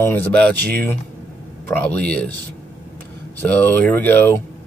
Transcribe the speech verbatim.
Song is about you, probably is. So here we go.